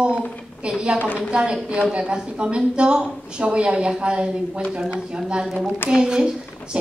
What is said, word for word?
Quería comentar, creo que acá se comentó, yo voy a viajar al Encuentro Nacional de Mujeres.